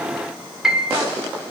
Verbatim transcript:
(no speech)